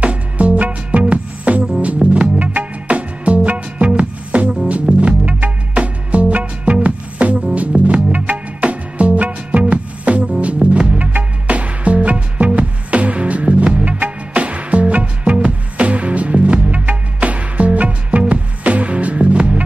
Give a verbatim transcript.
(no speech)